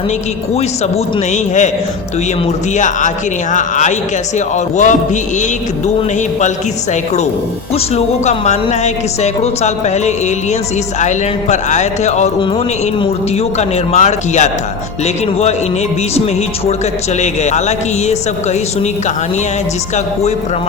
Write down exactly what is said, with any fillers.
की कोई सबूत नहीं है, तो ये मूर्तियां आखिर यहाँ आई कैसे, और वह भी एक दो नहीं बल्कि सैकड़ों। कुछ लोगों का मानना है कि सैकड़ों साल पहले एलियंस इस आइलैंड पर आए थे और उन्होंने इन मूर्तियों का निर्माण किया था, लेकिन वह इन्हें बीच में ही छोड़कर चले गए। हालांकि ये सब कही सुनी कहानियां हैं जिसका कोई प्रमाण